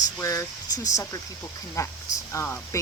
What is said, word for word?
where two separate people connect uh,